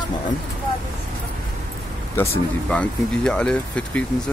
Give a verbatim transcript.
Mal an. Das sind die Banken, die hier alle vertreten sind.